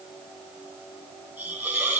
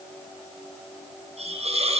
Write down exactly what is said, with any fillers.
(no speech)